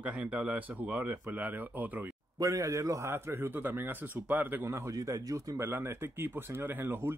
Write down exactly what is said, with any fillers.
Poca gente habla de ese jugador, después le haré otro video. Bueno, y ayer los Astros de Houston también hacen su parte con una joyita de Justin Verlander. Este equipo, señores, en los últimos